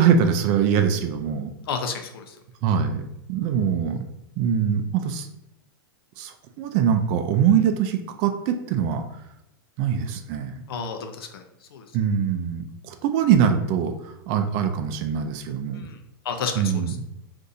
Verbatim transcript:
下手でそれは嫌ですけども。ああ、確かにそうですよね。はい。でも、うん、あと、そそこまでなんか思い出と引っかかってっていうのはないですね。ああ、でも確かにそうですうよね。ん、言葉になるとああるかもしれないですけども。うん。あ、確かにそうです。うん。